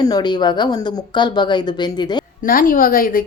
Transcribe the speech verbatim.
ನೋಡಿ ಇವಾಗ ಒಂದು ಮುಕ್ಕಾಲು ಭಾಗ ಇದು ಬೆಂದಿದೆ. ನಾನು ಇವಾಗ ಇದಕ್ಕೆ